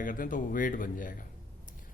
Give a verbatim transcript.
करते हैं तो वो वेट बन जाएगा।